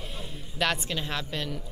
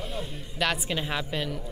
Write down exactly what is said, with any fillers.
that's going to happen